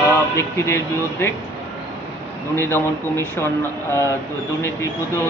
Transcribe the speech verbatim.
ব্যক্তিদের বিরুদ্ধে দুর্নীতি দমন কমিশন দুর্নীতি প্রতিরোধ